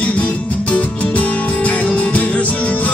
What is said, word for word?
(no speech)